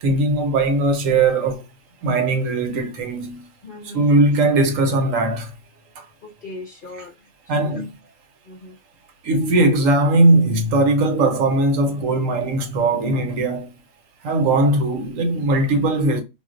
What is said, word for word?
thinking of buying a share of mining related things. So Mm-hmm. we can discuss on that. Okay, sure. So, And mm-hmm. if we examine historical performance of coal mining stock in India, have gone through like multiple phases.